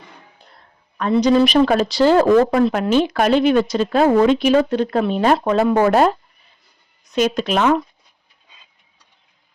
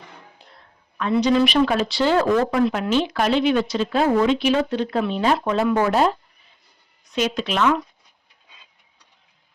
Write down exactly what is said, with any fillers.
அஞ்சு நிமிஷம் கழிச்சு ஓப்பன் பண்ணி கழுவி வச்சிருக்க ஒரு கிலோ திருக்க மீனை குழம்போட சேர்த்துக்கலாம்.